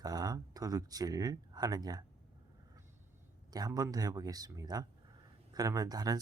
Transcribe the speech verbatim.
도둑질 하느냐. 한 번 더 해보겠습니다. 그러면 다른